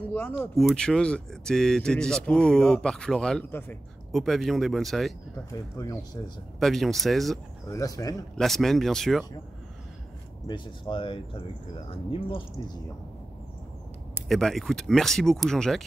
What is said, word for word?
Ou un autre. Ou autre chose, tu es dispo au Parc Floral. Tout à fait. Au pavillon des bonsaïs. Tout à fait, pavillon seize. Pavillon seize. Euh, la semaine. La semaine, bien sûr. Bien sûr. Mais ce sera avec un immense plaisir. Eh ben, écoute, merci beaucoup Jean-Jacques.